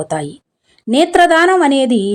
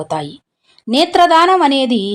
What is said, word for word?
అవుతాయి. నేత్రదానం అనేది